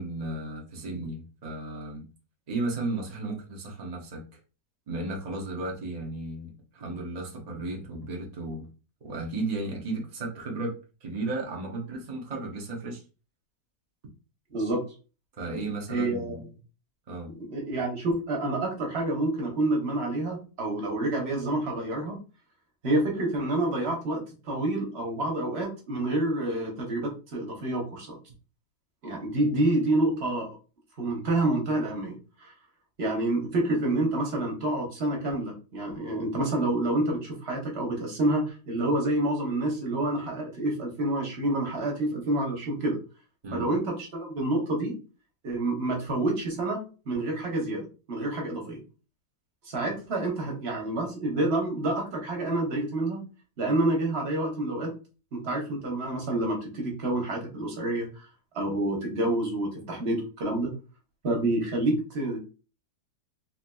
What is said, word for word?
آه، في سجني. ف ايه مثلا النصيحة اللي ممكن تنصحها لنفسك، بما انك خلاص دلوقتي يعني الحمد لله استقريت وكبرت و... واكيد يعني اكيد اكتسبت خبرة كبيرة عما كنت لسه متخرج لسه فريش. بالظبط. فايه مثلا؟ إيه، اه. يعني شوف، انا اكتر حاجه ممكن اكون ندمان عليها او لو رجع بيا الزمن هغيرها، هي فكره ان انا ضيعت وقت طويل او بعض اوقات من غير آه، تدريبات اضافيه وكورسات. يعني دي دي دي نقطه في منتهى منتهى الاهميه. يعني فكره ان انت مثلا تقعد سنه كامله، يعني انت مثلا لو لو انت بتشوف حياتك او بتقسمها، اللي هو زي معظم الناس اللي هو انا حققت ايه في ألفين وعشرين، انا حققت ايه في ألفين وواحد وعشرين كده. فلو مم. انت بتشتغل بالنقطه دي، ما تفوتش سنه من غير حاجه زياده، من غير حاجه اضافيه. ساعتها انت هت يعني بس ده ده, ده اكتر حاجه انا اتضايقت منها. لان انا جه عليا وقت من الاوقات، انت عارف، انت لما- مثلا لما بتبتدي تكون حياتك الاسريه او تتجوز وتفتح بيت والكلام ده، فبيخليك